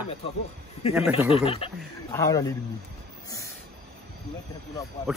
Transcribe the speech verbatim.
Em phải thôi. Em phải thôi. Ao là đi đừng.